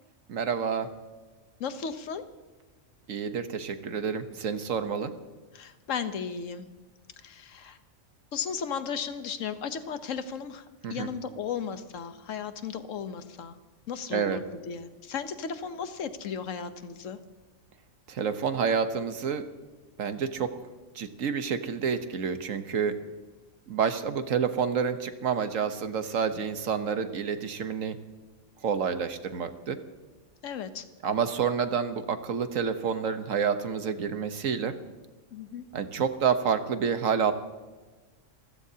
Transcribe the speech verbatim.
Merhaba. Nasılsın? İyidir, teşekkür ederim. Seni sormalı. Ben de iyiyim. Uzun zamandır şunu düşünüyorum. Acaba telefonum h Hı hı. yanımda olmasa, hayatımda olmasa nasıl Evet. olurdu diye. Sence telefon nasıl etkiliyor hayatımızı? Telefon hayatımızı bence çok ciddi bir şekilde etkiliyor. Çünkü başta bu telefonların çıkma amacı aslında sadece insanların iletişimini kolaylaştırmaktı. Evet. Ama sonradan bu akıllı telefonların hayatımıza girmesiyle, Hı hı. hani, çok daha farklı bir hâl al